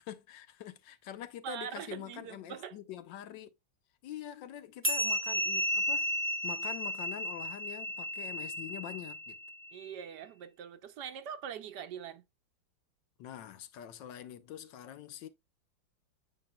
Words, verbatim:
Karena kita Parah dikasih di makan MSG depan. tiap hari. Iya, karena kita makan apa? Makan makanan olahan yang pakai M S G-nya banyak gitu. Iya ya, betul-betul. Selain itu apa lagi Kak Dilan? Nah, sekal- selain itu sekarang sih